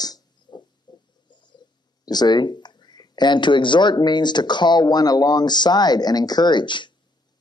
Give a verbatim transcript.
You see? And to exhort means to call one alongside and encourage.